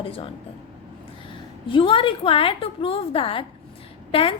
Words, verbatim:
horizontal. You are required to prove that tan